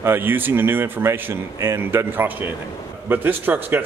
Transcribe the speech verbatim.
uh, using the new information and doesn't cost you anything. But this truck's got